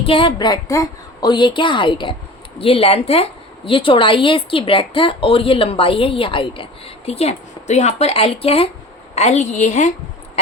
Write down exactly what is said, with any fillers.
क्या है, ब्रेड्थ है, और ये क्या हाइट है, ये लेंथ है, ये चौड़ाई है, इसकी ब्रेड्थ है, और ये लंबाई है, ये हाइट है। ठीक है, तो यहाँ पर एल क्या है, एल ये है,